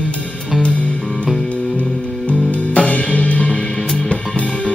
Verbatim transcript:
(no speech)